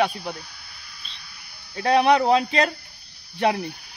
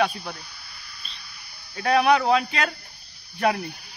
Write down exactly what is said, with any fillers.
আশীর্বাদে। এটাই আমার ওয়ান কের জার্নি।